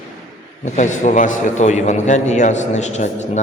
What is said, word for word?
Нехай слова Святої Євангелія знищать